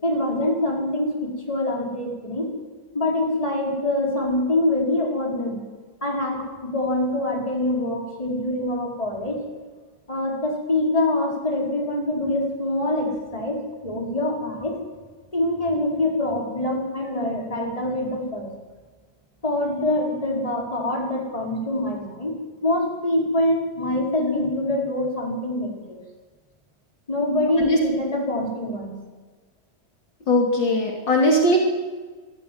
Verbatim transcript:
It wasn't something spiritual or breakthrough, but it's like uh, something very ordinary. I had gone to attend a workshop during our college. Uh, the speaker asked everyone to do a small exercise, close your eyes, think of a problem and write write down it the first thought that the, the thought that comes to my mind. Most people, myself included, wrote something negative. Nobody, Honest- even the positive ones. Okay, honestly,